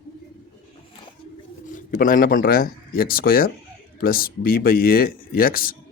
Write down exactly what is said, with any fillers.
இப்போ நான் என்ன பண்ணுறேன், X square plus B by A X